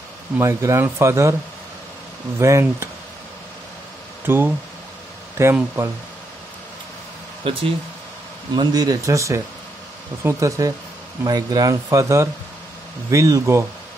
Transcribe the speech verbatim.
My grandfather went to temple. પછી મંદિરે જશે તો શું થશે? My grandfather will go.